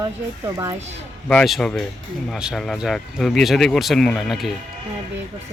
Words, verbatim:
বয়স তো বাইশ বাইশ হবে মাশাআল্লাহ। যাক, বিয়ে শাদী করছেন মনে হয় নাকি? হ্যাঁ, বিয়ে করছি।